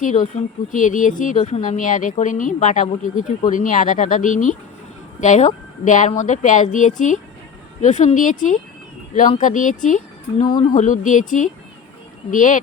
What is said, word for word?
রসুন কুচিয়ে দিয়েছি, রসুন আমি অ্যাড করিনি, বাটা বুটি কিছু করিনি, আদা টাদা দিইনি। যাই হোক, দেওয়ার মধ্যে পেঁয়াজ দিয়েছি, রসুন দিয়েছি, লঙ্কা দিয়েছি, নুন হলুদ দিয়েছি, দিয়ে